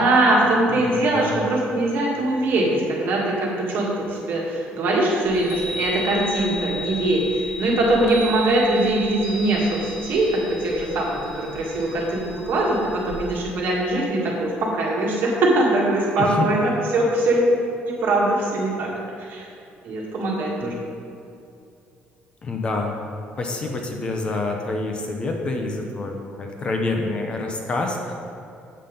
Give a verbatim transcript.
А, в том-то и дело, что просто нельзя этому верить, когда ты как бы чётко себе говоришь всё время, что это картинка, не верь. Ну и потом мне помогает людей видеть вне соцсетей, как бы тех же самых, которые красивую картинку выкладывают, а потом видишь их в реальной жизни и такой успокаиваешься. Такой спокойно, всё всё неправда, всё не так. И это помогает тоже. Да, спасибо тебе за твои советы и за твой такой откровенный рассказ.